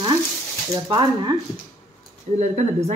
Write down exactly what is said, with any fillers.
இதை பாருங்க, இதில் இருக்க அந்த டிசைன்